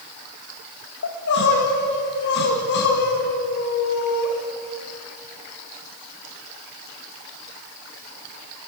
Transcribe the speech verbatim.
(no speech)